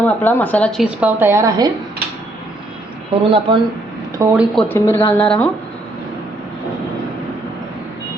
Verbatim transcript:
आपला मसाला चीज पाव तयार आहे. वरून आपण थोडी कोथिंबीर घालणार आहोत.